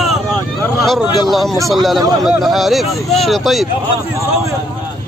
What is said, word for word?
حرق اللهم صل على محمد. محارف شيء طيب.